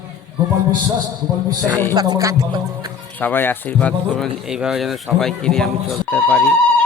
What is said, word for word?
গোপাল বিশ্বাস গোপাল বিশ্বাস সবাই আশীর্বাদ করুন, এইভাবে যেন সবাইকে নিয়ে আমি চলতে পারি।